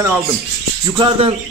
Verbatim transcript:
aldım. Yukarıdan